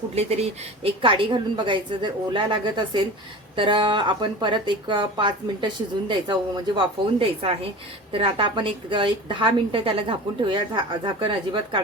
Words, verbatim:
कुठली तरी एक काडी घालून बघायचं, जर ओला लागत असेल तर आपण परत एक पाच मिनटं शिजवून द्यायचं, म्हणजे वाफवून द्यायचं आहे. तर आता आपण एक एक दहा मिनटं त्याला झाकून ठेवूया. झा झाकण अजिबात काढ